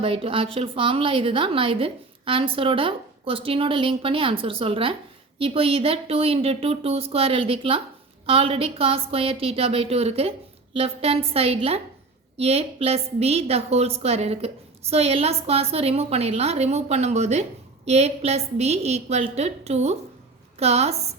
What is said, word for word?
By two. Actual formula இது தான். நான் இது ஆன்சரோட கொஸ்டினோட லிங்க் பண்ணி ஆன்சர் சொல்கிறேன். இப்போ இதை two into two two square எழுதிக்கலாம். Already cos square theta by two இருக்குது. லெஃப்ட் ஹேண்ட் சைடில் ஏ plus be the whole square இருக்குது. ஸோ எல்லா ஸ்கொயர்ஸும் ரிமூவ் பண்ணிடலாம். ரிமூவ் பண்ணும்போது ஏ plus B equal to two cos